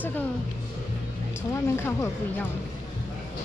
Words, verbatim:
这个从外面看会有不一样。